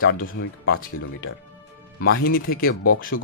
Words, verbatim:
চার দশমিক পাঁচ কিলোমিটার। মাহিনী থেকে বক্সগড়